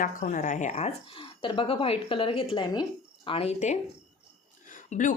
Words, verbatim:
दाखवणार आहे आज. तर बघा व्हाईट कलर घेतला आहे मी आणि इथे ब्ल्यू